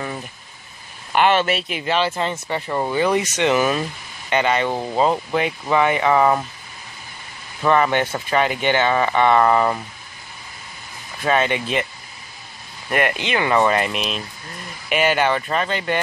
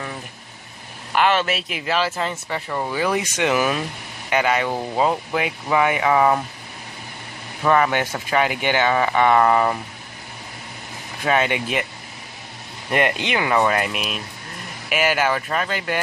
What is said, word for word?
And I will make a Valentine's special really soon, and I won't break my um promise of trying to get a um try to get yeah you know what I mean, and I will try my best.